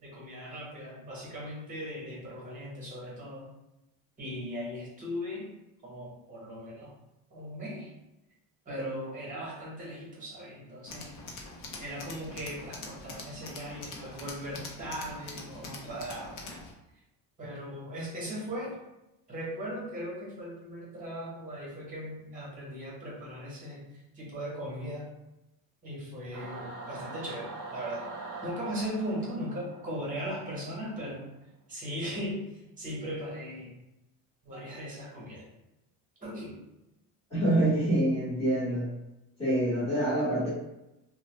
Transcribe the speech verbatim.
de comida rápida, básicamente de, de perro caliente sobre todo. Y ahí estuve como por lo menos un mes, pero era bastante lejito, ¿sabes? Entonces era como que transportarme hacia allá y después volver tarde, no no cuadraba. Pero es- ese fue, recuerdo, creo que fue el primer trabajo, ahí fue que aprendí a preparar ese tipo de comida y fue bastante chévere, la verdad. Nunca pasé el punto, nunca cobré a las personas, pero sí, sí preparé varias de esas comidas. Ok, entiendo. Sí, no te da la parte.